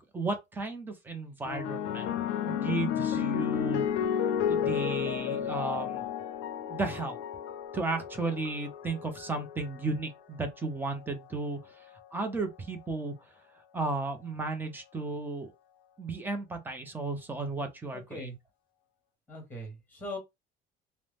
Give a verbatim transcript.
what kind of environment gives you the um the help to actually think of something unique that you wanted to other people uh manage to be empathize also on what you are creating. Okay. Okay. So